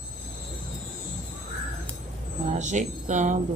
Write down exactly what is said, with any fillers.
Ajeitando